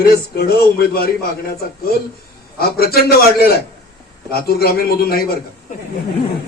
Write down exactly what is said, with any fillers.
काँग्रेसकडे उमेदवारी मागण्याचा कल हा प्रचंड वाढलेला आहे. लातूर ग्रामीण मधून नाही बरं का.